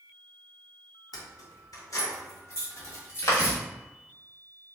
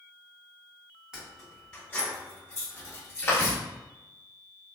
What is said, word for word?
(no speech)